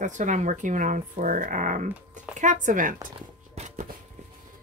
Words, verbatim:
That's what I'm working on for um, Cat's event.